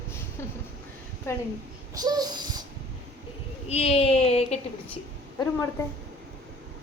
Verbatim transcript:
ഏ കെട്ടിപ്പിടിച്ച് ഒരു മുടത്തെ